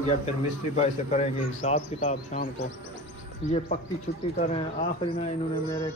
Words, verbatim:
या फिर मिस्त्री भाई से करेंगे हिसाब किताब शाम को। ये पक्की छुट्टी कर रहे हैं। आखिरी में इन्होंने मेरे